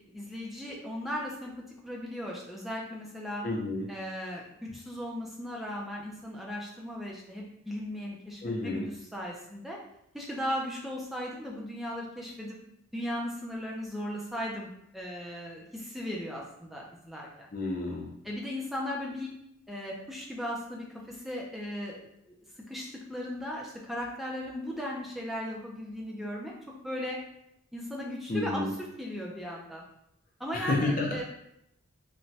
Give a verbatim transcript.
İzleyici onlarla sempati kurabiliyor. İşte, özellikle Hı mesela, hı. eee, güçsüz olmasına rağmen insanın araştırma ve, işte, hep bilinmeyeni Hı keşfetme hı. güdüsü sayesinde "Keşke daha güçlü olsaydım da bu dünyaları keşfedip dünyanın sınırlarını zorlasaydım." eee, hissi veriyor aslında izlerken. Hımm. E, bir de insanlar böyle bir, eee, kuş gibi aslında bir kafese, eee, sıkıştıklarında, işte, karakterlerin bu denli şeyler yapabildiğini görmek çok böyle insana Hı güçlü ve hı. absürt geliyor bir yandan. Ama yani, eee